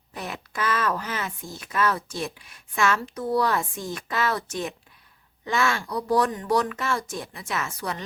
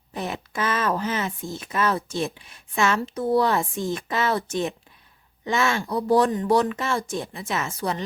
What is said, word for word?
แปดเก้าห้าสี่เก้าเจ็ดสามตัวสี่เก้าเจ็ดล่างโอ้บนบนเก้าเจ็ดนะจ๊ะส่วน